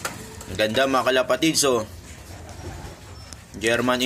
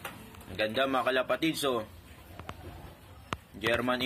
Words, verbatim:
Ang ganda mga kalapatids, oh. German